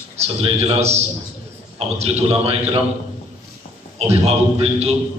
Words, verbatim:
सदर इजलास, আমন্ত্রিত উলামায়ে কেরাম, অভিভাবকবৃন্দ,